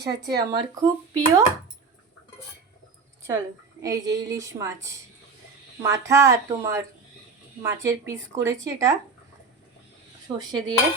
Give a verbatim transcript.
আছে আমার খুব প্রিয়। চলো এই যে ইলিশ মাছ মাথা আর তোমার মাছের পিস করেছি, এটা সর্ষে দিয়ে।